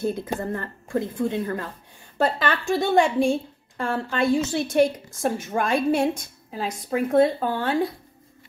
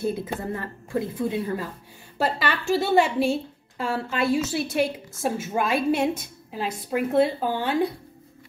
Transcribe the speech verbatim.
because I'm not putting food in her mouth. But after the Lebni, um, I usually take some dried mint and I sprinkle it on